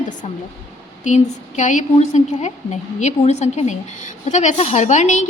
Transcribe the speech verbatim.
दशमलव तीन। क्या ये पूर्ण संख्या है? नहीं, ये पूर्ण संख्या नहीं है। मतलब ऐसा हर बार नहीं